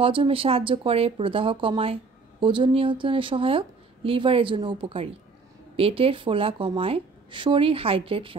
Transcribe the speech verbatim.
হজমে সাহায্য করে, প্রদাহ কমায়, ওজন নিয়ন্ত্রণে সহায়ক, লিভারের জন্য উপকারী, পেটের ফোলা কমায়, শরীর হাইড্রেট